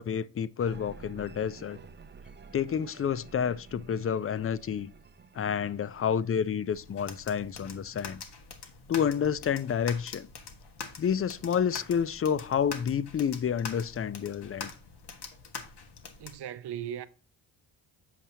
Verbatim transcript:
way people walk in the desert, taking slow steps to preserve energy, and how they read small signs on the sand to understand direction. These small skills show how deeply they understand their land. Exactly.